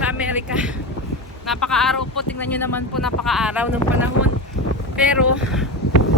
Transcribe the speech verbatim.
sa Amerika. Napaka-araw po, tingnan nyo naman po, napaka-araw ng panahon. Pero